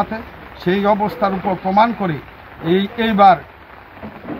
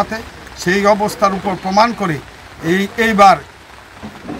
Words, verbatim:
সেই অবস্থার উপর প্রমাণ করে এই এইবার